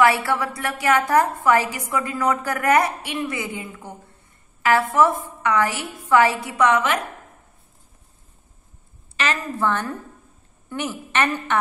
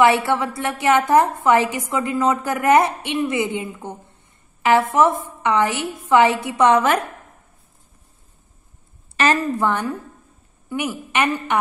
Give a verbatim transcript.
Phi का मतलब क्या था, फाई किसको डिनोट कर रहा है, इनवेरिएंट को। एफ ऑफ आई फाई की पावर एन वन नहीं एन